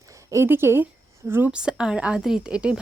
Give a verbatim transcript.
এদিকে রূপস আর আদ্রিত এটাই